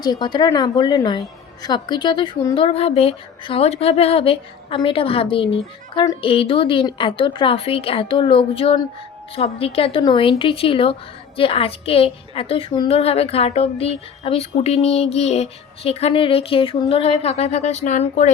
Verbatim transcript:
যে কথাটা না বললে নয়, সব কিছু এত সুন্দরভাবে সহজভাবে হবে আমি এটা ভাবিনি। কারণ এই দুদিন এত ট্রাফিক, এত লোকজন, সব দিকে এত নো এন্ট্রি ছিল যে আজকে এত সুন্দরভাবে ঘাট অবধি আমি স্কুটি নিয়ে গিয়ে সেখানে রেখে সুন্দরভাবে ফাঁকায় ফাঁকায় স্নান করে